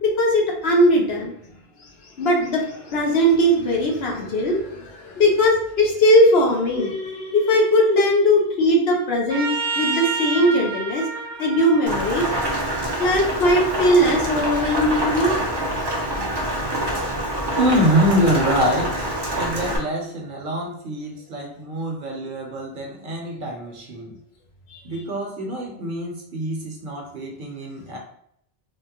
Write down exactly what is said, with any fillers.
because it unwritten. But the present is very fragile because it's still forming. If I could learn to treat the present with the same gentleness I give memories, life might feel less overwhelming. Hmm, you're right. And that lesson alone feels like more valuable than any time machine. Because you know it means peace is not waiting in